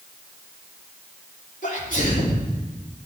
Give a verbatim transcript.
Right.